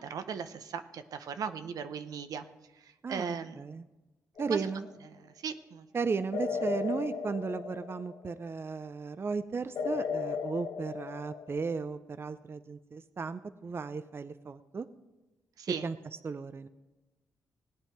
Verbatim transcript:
all'interno della stessa piattaforma, quindi per Will Media. Ah, Ehm, okay. cose Carino. cose sì, molto Carino, invece noi quando lavoravamo per eh, Reuters, ehm, o per A P o per altre agenzie stampa, tu vai e fai le foto che ti han sì. chiesto loro in